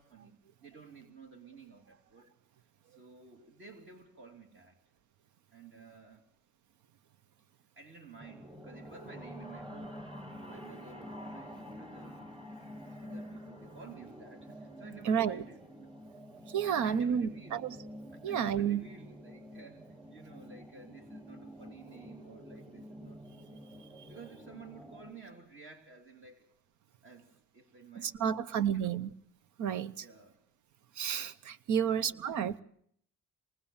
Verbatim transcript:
funny. They don't need, know the meaning of that word. So they they would call me dad, and uh, I didn't mind because it was my name in my home. My mother, my brother, my father, they call me that, so I never Right. minded. Yeah, I I never mean, that revealed. was, I, I yeah, I never mean, revealed like uh, you know like uh, this is not a funny name, or like this is not, because if someone would call me, I would react as in like as if in my it's not a home, funny you know. name. Right. Yeah. So You were that was smart.